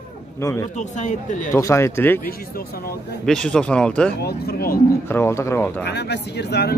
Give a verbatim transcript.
Nomer to'qson yettilik. to'qson yettilik. besh yuz to'qson olti. besh yuz to'qson olti. qirq olti qirq olti qirq olti. Qanaqa sigir zarim